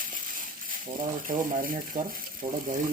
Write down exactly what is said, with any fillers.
थोड़ा वो मैरिनेट कर, थोड़ा दही